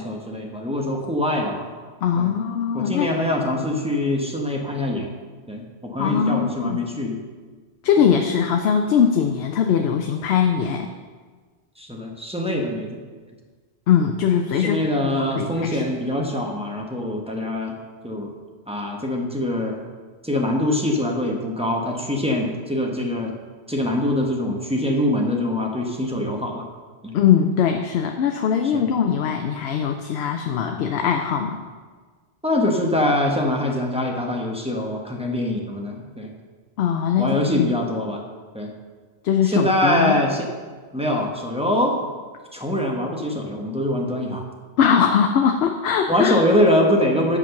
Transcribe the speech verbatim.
球之类的吧。如果说户外的啊，我今年很想尝试去室内攀一下岩，对我朋友一直叫我去，我还没去。这个也是，好像近几年特别流行攀岩。是的，室内的那种。嗯，就是随时。室内的风险比较小嘛，然后大家就啊，这个这个这个难度系数来说也不高，它曲线这个这个这个难度的这种曲线入门的这种啊，对新手友好嘛。嗯，对，是的。那除了运动以外，你还有其他什么别的爱好吗？那就是在像男孩子家里打打游戏喽，看看电影什么的，对。啊、哦，玩游戏比较多吧，对。就是现在现没有手游，穷人玩不起手游，我们都是玩端游。玩手游的人不得个不是